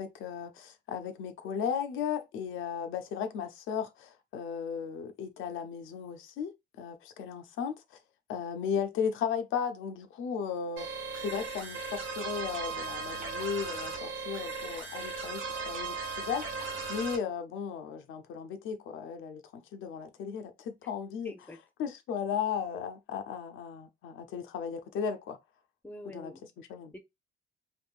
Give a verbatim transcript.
avec, heu, avec mes collègues et heu, bah, c'est vrai que ma sœur, heu, est à la maison aussi, heu, puisqu'elle est enceinte, heu, mais elle télétravaille pas donc du coup, heu, c'est vrai que ça me forcerait, heu, bon, à m'habiller, heu, à sortir, pour aller travailler pour travailler chez elle. Mais heu, bon, heu, je vais un peu l'embêter, quoi. Elle, elle est tranquille devant la télé, elle a peut-être pas envie Exact. que je sois là, heu, à à à à à télétravailler à côté d'elle, quoi, Ouais, ou ouais, dans la non, pièce mais je voisine.